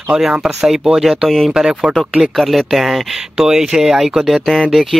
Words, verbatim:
और यहाँ पर सही पोज है तो यहीं पर एक फ़ोटो क्लिक कर लेते हैं। तो इसे आई को देते हैं। देखिए